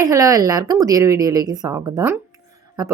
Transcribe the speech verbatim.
Hello എല്ലാവർക്കും പുതിയൊരു വീഡിയോയിലേക്ക് സ്വാഗതം. അപ്പോൾ